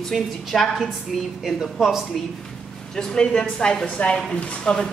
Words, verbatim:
between the jacket sleeve and the puff sleeve. Just place them side by side and discover